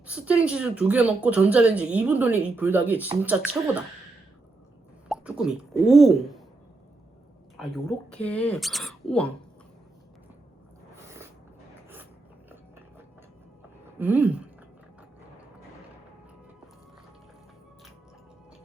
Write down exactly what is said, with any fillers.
스트링치즈 두 개 넣고 전자레인지 이 분 돌린 이 불닭이 진짜 최고다. 쭈꾸미. 오! 아, 요렇게. 우와. 음.